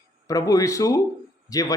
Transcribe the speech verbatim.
પ્રભુ ઈસુ જે